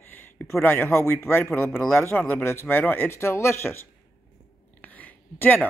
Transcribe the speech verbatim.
You put on your whole wheat bread, put a little bit of lettuce on, a little bit of tomato on. It's delicious. Dinner.